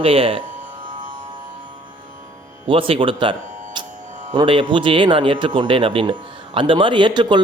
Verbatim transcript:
ஓசை கொடுத்தார், உன்னுடைய பூஜையை நான் ஏற்றுக்கொண்டேன் அப்படின்னு. அந்த மாதிரி ஏற்றுக்கொள்ள